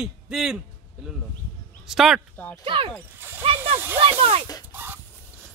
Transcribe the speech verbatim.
तीन start start